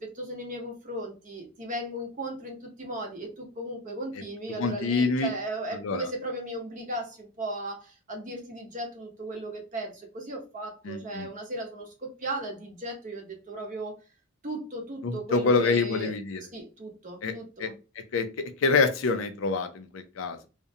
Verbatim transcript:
rispettoso nei miei confronti, ti vengo incontro in tutti i modi e tu comunque E continui, tu allora lì continui, cioè è è come allora se proprio mi obbligassi un po' a a dirti di getto tutto quello che penso e così ho fatto. Cioè Mh-mh. una sera sono scoppiata, di getto gli ho detto proprio tutto, tutto Tutto quello quello che gli potevi che dire. sì, tutto, E tutto. e e che che che reazione hai trovato in quel caso?